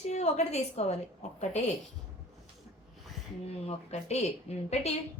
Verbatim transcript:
ఒకటి తీసుకోవాలి. ఒక్కటి ఒక్కటి పెట్టి